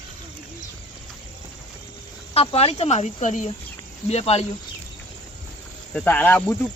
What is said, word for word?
આ પાળી ચમ આવી કરીએ બે પાળીઓ તે તારા આબુ તું